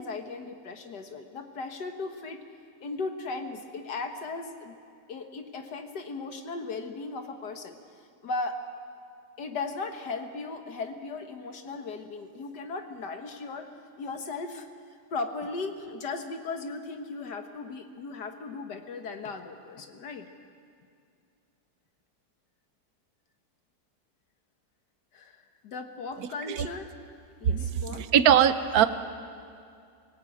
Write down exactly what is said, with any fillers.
anxiety and depression as well. The pressure to fit into trends, it acts as it affects the emotional well-being of a person. But it does not help you help your emotional well-being. You cannot nourish your yourself properly just because you think you have to be you have to do better than the other person, right? The pop culture, yes, what? It all uh,